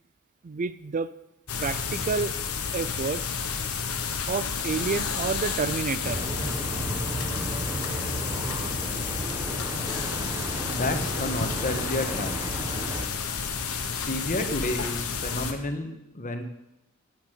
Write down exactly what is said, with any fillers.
with the practical efforts of Alien or the Terminator. That's a nostalgia trap. C G I today is phenomenal when